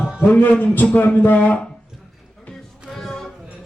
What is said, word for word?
고 의원님 축하합니다.